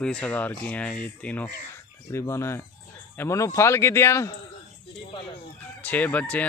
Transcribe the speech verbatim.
बीस हज़ार की हैं ये तीनों तकरीबन। एमनो फल कितने हैं? छः बच्चे हैं।